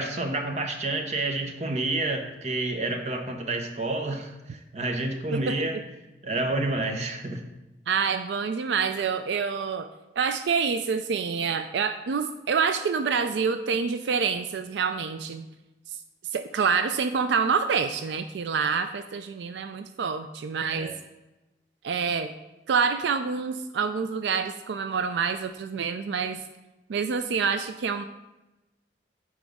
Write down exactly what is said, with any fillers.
sobrava bastante, aí a gente comia, porque era pela conta da escola, a gente comia, era bom demais. Ah, é bom demais. Eu, eu, eu acho que é isso, assim. é, Eu, não- eu acho que no Brasil tem diferenças, realmente. Se- Claro, sem contar o Nordeste, né? Que lá a festa junina é muito forte, mas É, é claro que alguns, alguns lugares comemoram mais, outros menos, mas mesmo assim eu acho que é um,